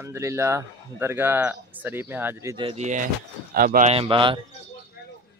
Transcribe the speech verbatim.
अल्हम्दुलिल्लाह दरगाह शरीफ में हाजिरी दे दिए। अब आए बाहर।